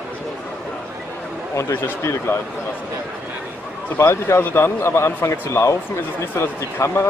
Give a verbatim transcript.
und durch das Spiel gleiten lassen. Sobald ich also dann aber anfange zu laufen, ist es nicht so, dass ich die Kamera